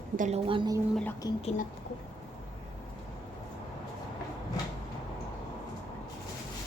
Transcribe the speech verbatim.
Dalawa na yung malaking kinat ko.